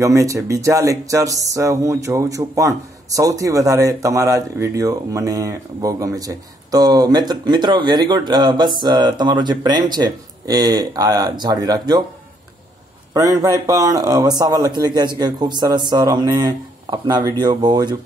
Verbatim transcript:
ગમે છે। બીજા લેક્ચર્સ હું જોઉં છું પણ સૌથી વધારે તમારા જ વિડીયો મને બહુ ગમે છે। તો મિત્રો વેરી ગુડ, બસ તમારો જે પ્રેમ છે એ આ જાળવી રાખજો। પ્રવીણભાઈ પણ વસાવા લખી લખ્યા છે કે ખૂબ સરસ સર, અમને આપના વિડીયો બહુ જ